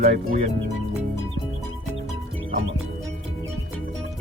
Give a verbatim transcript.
Live po yan. Tama.